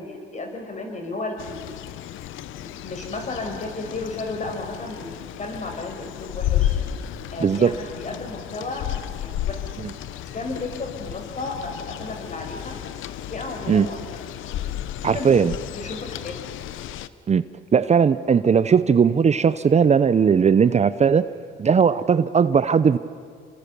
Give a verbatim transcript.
يقدم كمان، يعني هو مش مثلا كافي سي وشارو، لا هو مثلا بيتكلم على بنات اسلوب وحش بالظبط، بيقدم محتوى بس كامل يكتب في المنصه عشان اقدم اللي عليها يعني حرفيا. امم لا فعلا، انت لو شفت جمهور الشخص ده اللي انا اللي انت عارفاه ده، ده هو اعتقد اكبر حد